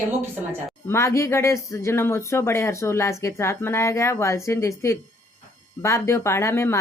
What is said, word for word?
मुख्य समाचार। माघी गणेश जन्मोत्सव बड़े हर्षोल्लास के साथ मनाया गया। वालसिंद स्थित बापदेव पाड़ा में